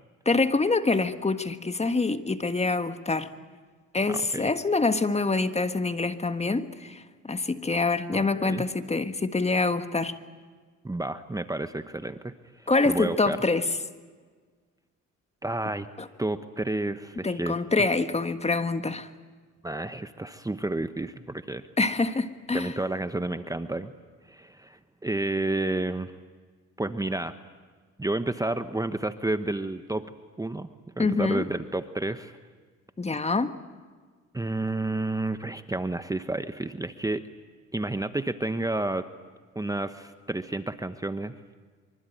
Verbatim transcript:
Te recomiendo que la escuches, quizás y, y te llegue a gustar. Ah, ok. Es, es una canción muy bonita, es en inglés también. Así que, a ver, ya me Ok. cuentas si te, si te llega a gustar. Va, me parece excelente. ¿Cuál Lo es voy a tu top buscar. tres? Ay, top tres. Te Es que, encontré ahí con mi pregunta. ay, está súper difícil porque que a mí todas las canciones me encantan. Eh, pues mira, yo voy a empezar, vos empezaste desde el top uno, yo voy a empezar desde Ujú. el top tres. Ya. Mm, pero es que aún así está difícil. Es que imagínate que tenga unas trescientas canciones